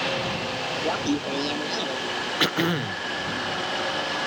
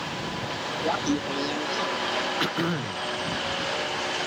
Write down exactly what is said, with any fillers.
Lucky if I ran or something.